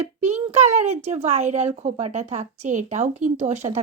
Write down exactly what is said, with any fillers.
Pink কালারের যে viral খোপাটা থাকছে এটাও কিন্তু অসাধারণ।